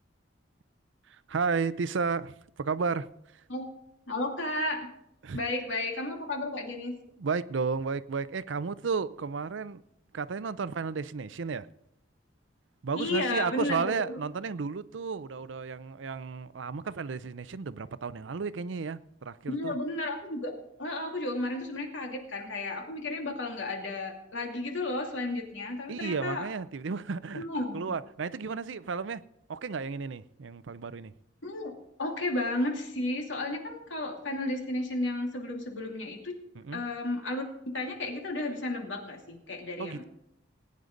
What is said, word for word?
Hai Tisa, apa kabar? Halo Kak, baik-baik. Kamu apa kabar Kak Denis? Baik dong, baik-baik. Eh kamu tuh kemarin katanya nonton Final Destination ya? Bagus nggak Iya, sih? Aku bener. soalnya nonton yang dulu tuh, udah-udah yang yang lama kan Final Destination udah berapa tahun yang lalu ya kayaknya ya, terakhir Iya tuh. bener. Aku juga, nggak, aku juga kemarin tuh sebenarnya kaget kan. Kayak aku mikirnya bakal nggak ada lagi gitu loh selanjutnya. Tapi Iya ternyata makanya tiba-tiba keluar. penuh. Nah itu gimana sih filmnya? Oke nggak yang ini nih, yang paling baru ini? Hmm, Oke banget sih. Soalnya kan kalau Final Destination yang sebelum-sebelumnya itu Mm-mm. em, alur ceritanya kayak kita udah bisa nebak gak sih? Kayak dari Oh yang gitu.